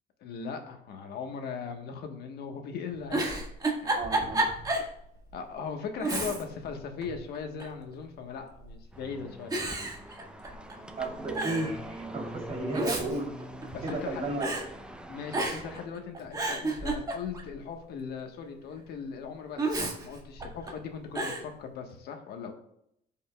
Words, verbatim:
لا، مع العمر بناخد منه وهو بيقل عادي. اه. آه، هو فكرة حلوة بس فلسفية شوية زيادة عن اللزوم، فما لا مش بعيدة شوية. طب في طب بس خليني اقول كده كلامنا. ماشي، بس انت لحد دلوقتي انت انت انت قلت الحف ال- سوري، انت قلت ال- العمر بس، ما قلتش الحفرة دي، كنت كنت بتفكر بس صح ولا لا؟